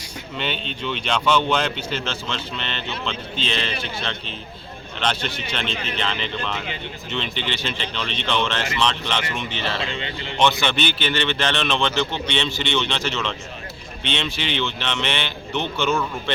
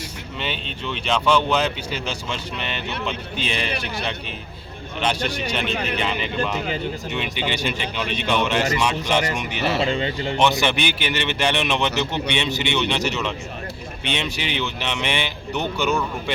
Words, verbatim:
में जो इजाफा हुआ है पिछले दस वर्ष में, जो पद्धति है शिक्षा की, राष्ट्रीय शिक्षा नीति के आने के बाद जो इंटीग्रेशन टेक्नोलॉजी का हो रहा है, स्मार्ट क्लासरूम दिए जा रहे हैं और सभी केंद्रीय विद्यालय और नवोदय को पीएम श्री योजना से जोड़ा गया है। पीएम श्री योजना में दो करोड़ रुपए